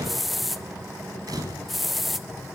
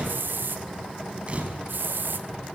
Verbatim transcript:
(no speech)